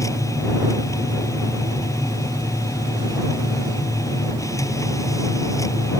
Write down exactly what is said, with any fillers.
(no speech)